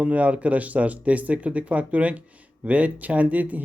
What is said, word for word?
Ve arkadaşlar destek kritik factoring ve kendi